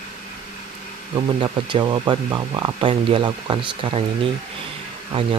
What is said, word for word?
mendapat jawaban bahwa apa yang dia lakukan sekarang ini hanya